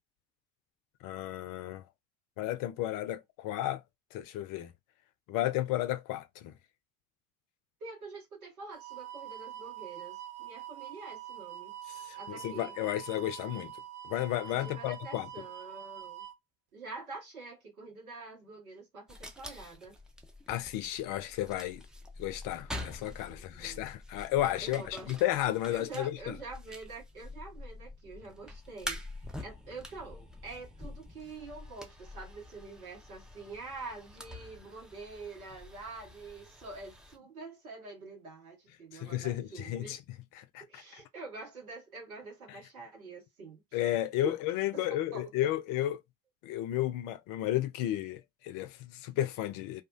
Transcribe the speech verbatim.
Ah, vai da temporada quatro. Deixa eu ver. Vai da temporada quatro. Pior que eu já escutei falar disso da Corrida das Blogueiras. Me é familiar esse nome. Até Você vai, aqui. eu acho que você vai gostar muito. Vai, vai, vai na Chama a temporada quatro. atenção. Já tá cheio aqui, Corrida das Blogueiras, quarta temporada. Assiste, eu acho que você vai gostar. É a sua cara, você vai gostar. Ah, eu acho, Eu eu vou acho. Não tá errado, mas eu Eu acho que você já, vai eu gostar. já vendo aqui, eu já vendo aqui, eu já gostei. É, eu, então, é tudo que eu gosto, sabe, desse universo assim, ah, de blogueiras, ah, de so- é, super celebridade, entendeu? Você Uma pensa, das gente. sub. Eu gosto desse, eu gosto dessa baixaria, assim. É, eu, eu nem. go- Eu, Fofoca. eu, eu, eu- o meu, ma- meu marido, que ele é super fã de